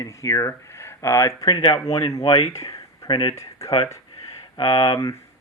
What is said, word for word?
in here. Uh, I've printed out one in white, printed, cut. Um,